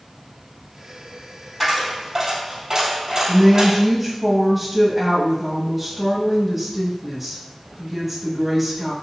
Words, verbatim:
The man's huge form stood out with almost startling distinctness against the gray sky.